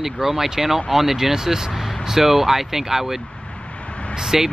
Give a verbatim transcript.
to grow my channel on the Genesis, so I think I would save